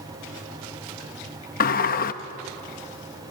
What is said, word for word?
(no speech)